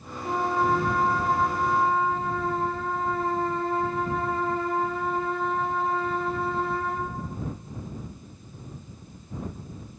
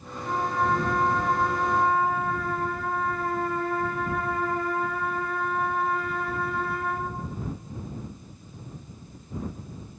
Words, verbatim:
(no speech)